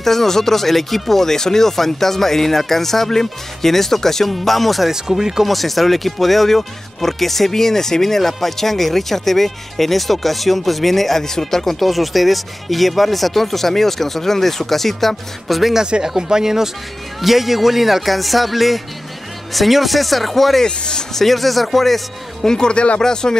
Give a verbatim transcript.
Tras nosotros el equipo de sonido fantasma, el inalcanzable, y en esta ocasión vamos a descubrir cómo se instaló el equipo de audio, porque se viene, se viene la pachanga, y Richard T V en esta ocasión pues viene a disfrutar con todos ustedes y llevarles a todos nuestros amigos que nos observan de su casita, pues vénganse, acompáñenos. Ya llegó el inalcanzable, señor César Juárez, señor César Juárez, un cordial abrazo.